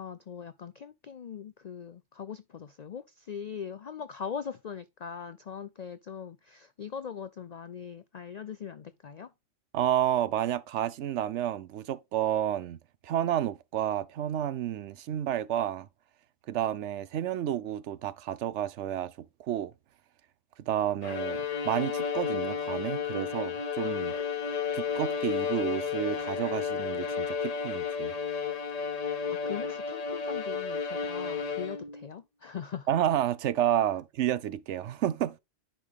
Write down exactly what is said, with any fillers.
아 저 약간 캠핑 그 가고 싶어졌어요. 혹시 한 번 가 보셨으니까 저한테 좀 이거저거 좀 많이 알려주시면 안 될까요? 어 만약 가신다면 무조건 편한 옷과 편한 신발과 그다음에 세면도구도 다 가져가셔야 좋고 그다음에 많이 춥거든요, 밤에. 그래서 좀 두껍게 입을 옷을 가져가시는 게 진짜 키포인트예요. 아 그 혹시 캠핑장비 제가 빌려도 돼요? 아 제가 빌려 드릴게요.